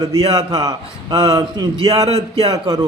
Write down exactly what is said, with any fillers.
दिया था, ज़ियारत क्या करो।